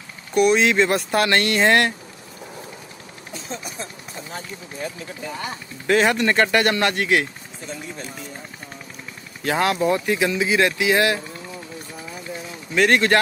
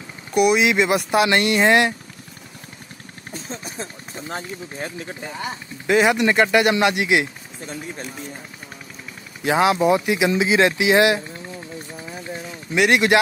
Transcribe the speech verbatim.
कोई व्यवस्था नहीं है। जमुना जी के बेहद निकट है, बेहद निकट है जमुना जी के। यहाँ बहुत ही गंदगी रहती है। मेरी गुजारिश